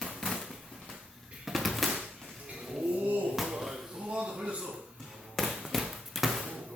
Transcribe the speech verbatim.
오, 한번 더 걸렸어.